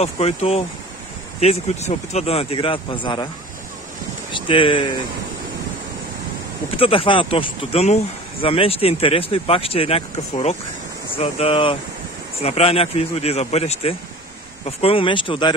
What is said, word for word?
в който тези, които се опитват да надиграят пазара, ще опитат да хванат точното дъно. За мен ще е интересно и пак ще е някакъв урок, за да се направя някакви изводи за бъдеще. В кой момент ще удари